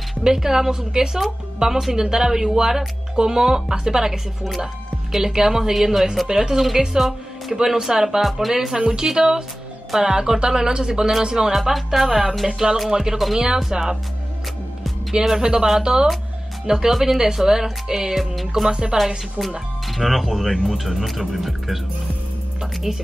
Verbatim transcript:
Ves que hagamos un queso, vamos a intentar averiguar cómo hacer para que se funda, que les quedamos debiendo eso. Pero este es un queso que pueden usar para poner en sanguchitos, para cortarlo en lonchas y ponerlo encima de una pasta, para mezclarlo con cualquier comida, o sea, viene perfecto para todo. Nos quedó pendiente de eso, ver eh, cómo hacer para que se funda. No nos juzguéis mucho, es nuestro primer queso. Riquísimo.